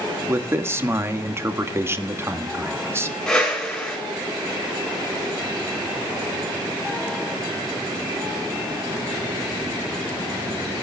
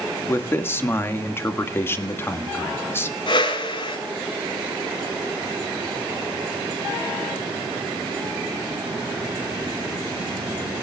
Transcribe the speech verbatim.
With this, my interpretation of the time agreements.